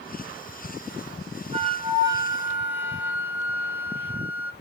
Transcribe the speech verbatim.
(no speech)